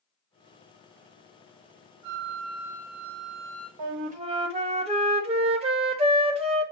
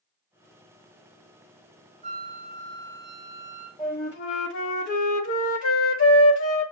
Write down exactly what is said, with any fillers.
(no speech)